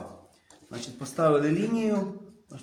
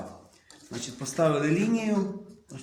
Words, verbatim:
Значить, поставили лінію, ось